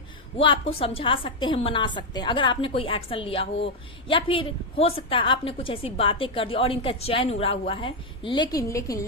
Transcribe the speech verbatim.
वो आपको समझा सकते हैं, मना सकते हैं। अगर आपने कोई एक्शन लिया हो या फिर हो सकता है आपने कुछ ऐसी बातें कर दी और इनका चैन उड़ा हुआ है, लेकिन लेकिन